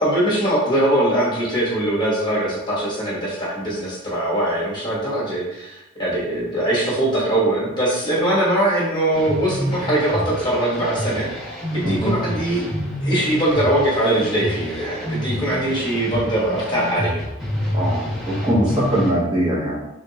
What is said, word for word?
طب بالنسبة نقدر نقول أنتم جيتوا لولاد صغار ستة عشر سنة بدك تفتح البزنس تبع واعي مش لهالدرجة. يعني عيش طفولتك أول، بس إنه أنا مع إنه وصلت مرحلة قربت أتخرج بعد سنة، بدي يكون عندي إشي بقدر أوقف على رجلي فيه، يعني بدي يكون عندي إشي بقدر أرتاح عليه. اه، وتكون مستقل ماديا يعني.